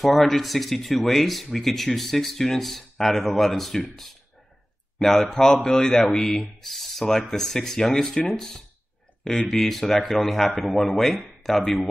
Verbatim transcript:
four hundred sixty-two ways, we could choose six students out of eleven students. Now the probability that we select the six youngest students, it would be, so that could only happen one way. That would be